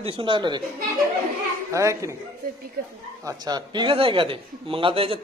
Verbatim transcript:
दिसून राहिलं रे आहे की नाही? अच्छा, पीकच आहे का ते? मग आता याच्यात